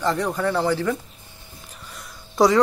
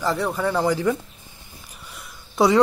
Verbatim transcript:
আগে ওখানে নামাই দিবেন। তো